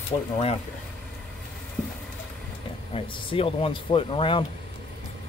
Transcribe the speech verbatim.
floating around here. Yeah. All right, so see all the ones floating around?